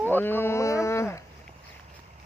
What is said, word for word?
โคตรของมึง